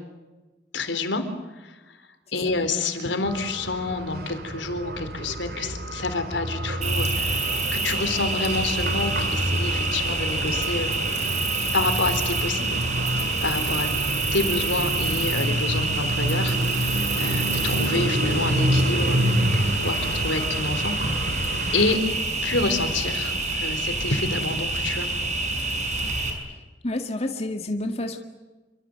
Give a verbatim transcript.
très humain C'est et ça. heu, si vraiment tu sens dans quelques jours ou quelques semaines que ç ça va pas du tout, heu, que tu ressens vraiment ce manque, essayer effectivement de négocier, heu, par rapport à ce qui est possible, par rapport à tes besoins et heu, les besoins de l'employeur, heu, de trouver finalement un équilibre pour pouvoir te retrouver avec ton enfant et plus ressentir, heu, cet effet d'abandon que tu as. Ouais, c'est vrai, c'est c'est une bonne façon